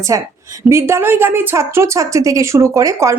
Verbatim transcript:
বিদ্যালয়গামী ছাত্র ছাত্রী থেকে শুরু করে